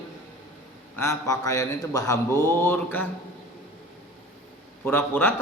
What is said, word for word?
Nah, pakaian itu bahambur kah? Pura-pura